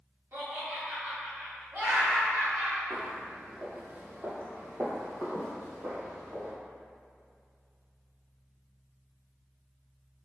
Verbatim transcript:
(no speech)